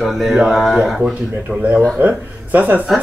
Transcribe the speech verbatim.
ya, ya koti imetolewa eh? Sasa sisi